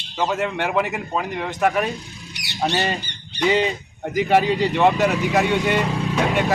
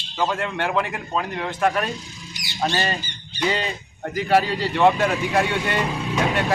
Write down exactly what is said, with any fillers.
તો પછી અમે મહેરબાની કરીને પાણીની વ્યવસ્થા કરી અને જે અધિકારીઓ જે જવાબદાર અધિકારીઓ છે એમને